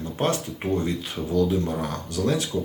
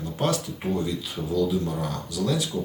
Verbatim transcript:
напасти, то від Володимира Зеленського